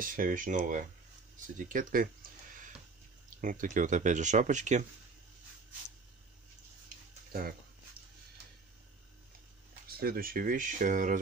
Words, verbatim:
Вещь новая с этикеткой. Вот такие вот опять же шапочки. Так. Следующая вещь.